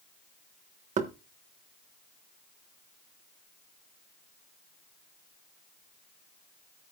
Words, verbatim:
(no speech)